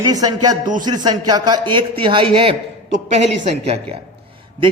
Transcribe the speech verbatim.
पहली संख्या दूसरी संख्या का एक तिहाई है, तो पहली संख्या क्या है?